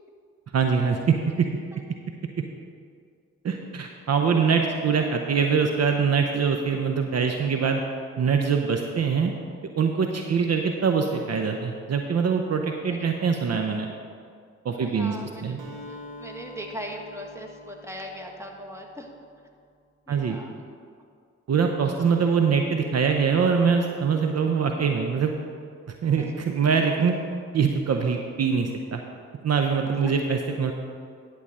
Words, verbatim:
हाँ जी, हाँ जी। हाँ, वो नट्स पूरा खाती है, फिर उसके बाद नट्स जो उसके मतलब डाइजेशन के बाद नट्स जो बचते हैं, फिर उनको छील करके तब उसे खाए जाते हैं। जबकि मतलब वो प्रोटेक्टेड रहते हैं सुना है मैंने, कॉफ़ी बीन्स हाँ, उसके। बिल्कुल। मैंने भी देखा है, ये प्रोसेस बताया गया था बहुत। हाँ जी, या पूरा प्रोसेस मतलब वो नेट पे दिखाया गया है और मैं समझ सकता हूँ वाक़ई में मतलब मैं लेकिन ये तो कभी पी नहीं सकता। कितना भी मतलब मुझे पैसे म